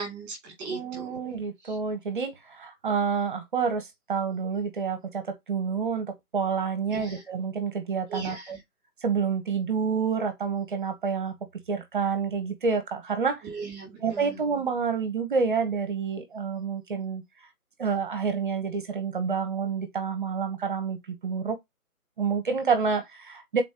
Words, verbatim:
seperti itu. Oh, gitu. Jadi, eee, aku harus tahu dulu gitu ya, aku catat dulu untuk polanya Iya gitu ya, mungkin kegiatan iya aku sebelum tidur atau mungkin apa yang aku pikirkan, kayak gitu ya, Kak. Karena iya, ternyata betul. itu mempengaruhi juga ya dari, eee, mungkin, eee, akhirnya jadi sering kebangun di tengah malam karena mimpi buruk, mungkin karena